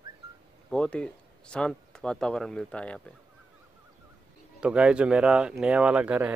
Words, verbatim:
बहुत ही शांत वातावरण मिलता है यहाँ पे। तो गाइस जो मेरा नया वाला घर है